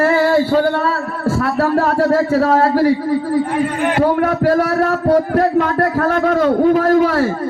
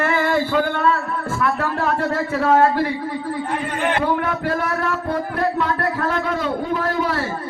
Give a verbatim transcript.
সাদ্দামরা আছে দেখছে এক মিনিট, তোমরা প্লেয়াররা প্রত্যেক মাঠে খেলা করো উভয় উভয়।